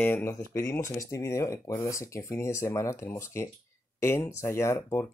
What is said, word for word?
Eh, nos despedimos en este video. Acuérdense que en fines de semana tenemos que ensayar porque